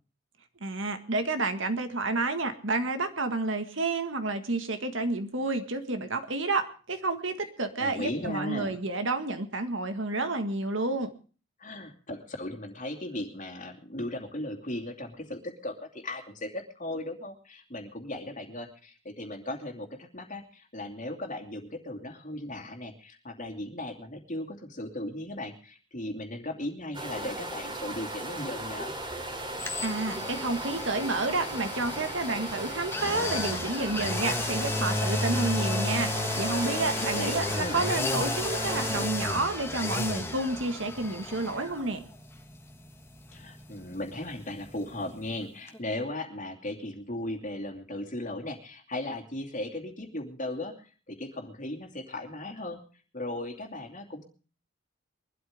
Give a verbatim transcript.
À, để các bạn cảm thấy thoải mái nha, bạn hãy bắt đầu bằng lời khen hoặc là chia sẻ cái trải nghiệm vui trước khi bạn góp ý đó. Cái không khí tích cực á, Đồng giúp ý cho mọi nha. người dễ đón nhận phản hồi hơn rất là nhiều luôn. Thật sự thì mình thấy cái việc mà đưa ra một cái lời khuyên ở trong cái sự tích cực á, thì ai cũng sẽ thích thôi, đúng hông? Mình cũng vậy đó bạn ơi. Vậy thì mình có thêm một cái thắc mắc á, là nếu các bạn dùng cái từ nó hơi lạ nè, hoặc là diễn đạt mà nó chưa có thực sự tự nhiên á bạn, thì mình nên góp ý ngay hay là để các bạn tự điều chỉnh dần dần vậy? À, cái không khí cởi mở đó mà cho phép các bạn tự khám phá và điều chỉnh dần dần nha, sẽ giúp họ tự tin hơn nhiều nha. Vậy không biết á, bạn nghĩ á, là có nên tổ Ồ! chức cái hoạt động nhỏ để cho mọi người cùng chia sẻ kinh nghiệm sửa lỗi không nè? Ừm, mình thấy hoàn toàn là phù hợp nha. Nếu á mà kể chuyện vui về lần tự sửa lỗi nè, hay là chia sẻ cái bí kíp dùng từ á, thì cái không khí nó sẽ thoải mái hơn. Rồi các bạn á cũng